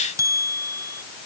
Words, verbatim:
(no speech)